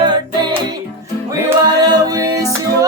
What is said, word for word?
birthday. We wanna wish you